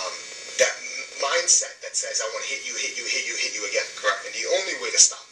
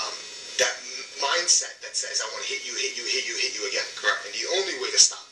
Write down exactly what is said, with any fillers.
Um, that mindset that says, I want to hit you, hit you, hit you, hit you again. Correct. And the only way to stop